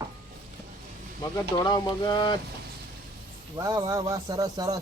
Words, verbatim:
મગજ દોડાવ મગજ. વાહ વાહ વાહ સરસ સરસ.